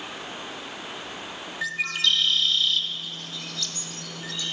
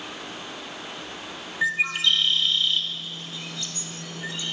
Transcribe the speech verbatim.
(no speech)